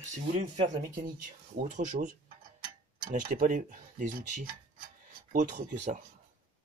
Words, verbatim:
Si vous voulez faire de la mécanique ou autre chose, n'achetez pas les, les outils autres que ça.